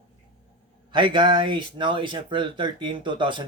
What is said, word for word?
Hi guys! Now is April thirteenth, two thousand